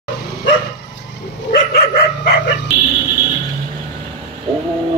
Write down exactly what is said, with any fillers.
Oh.